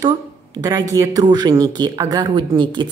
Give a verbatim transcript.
что, дорогие труженики, огородники,